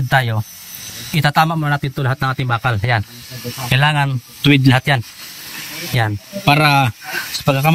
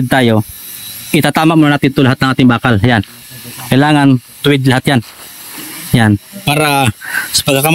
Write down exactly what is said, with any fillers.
tayo, itatama muna natin ito lahat ng ating bakal. Yan. Kailangan tuwid lahat yan. Yan. Para sa pagkakamali